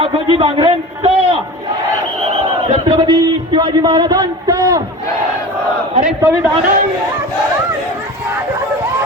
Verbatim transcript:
राघोजी बांगरेंचं, छत्रपती शिवाजी महाराजांचं, अरे संविधान